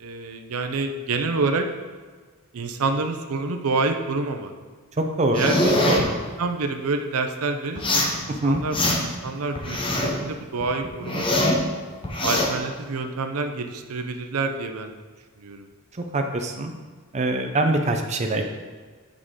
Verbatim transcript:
Eee, yani, genel olarak insanların sorunu doğayı korumamak. Çok doğru. Eğer biz çocuktan beri böyle dersler verirsek Hı hı. insanlar insanlar büyüdüklerinde bu doğayı korumak için alternatif yöntemler geliştirebilirler diye ben de düşünüyorum. Çok haklısın. Eee, ben birkaç bir şeyler